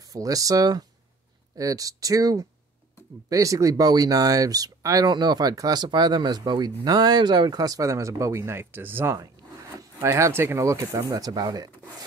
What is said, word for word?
Felissa. It's two basically Bowie knives. I don't know if I'd classify them as Bowie knives. I would classify them as a Bowie knife design. I have taken a look at them. That's about it.